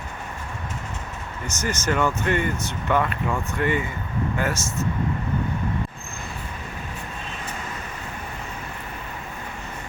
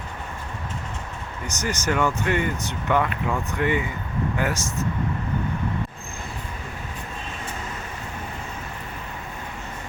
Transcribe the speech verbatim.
Ici, c'est l'entrée du parc, l'entrée est.